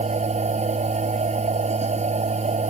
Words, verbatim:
(no speech)